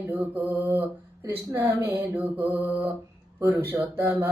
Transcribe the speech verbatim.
మేలుకో కృష్ణ మేలుకో పురుషోత్తమ